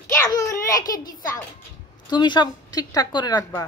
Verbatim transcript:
কেমন রেখে দিছাও? তুমি সব ঠিকঠাক করে রাখবা।